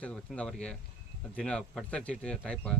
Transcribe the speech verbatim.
వచ్చింది ಅವರಿಗೆ ದಿನ ಪಡಿತರ ಚೀಟಿ ಟೈಪ್